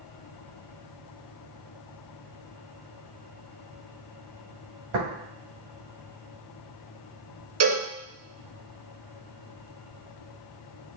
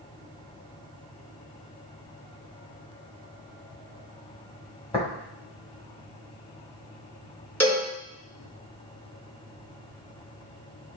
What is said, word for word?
(no speech)